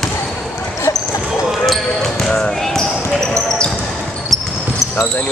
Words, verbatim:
Uh, how's anyone?